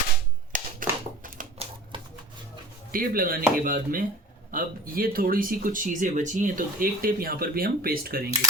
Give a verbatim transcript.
Tape लगाने के बाद में अब ये थोड़ी सी कुछ चीज़ें बची हैं, तो एक टेप यहाँ पर भी हम पेस्ट करेंगे।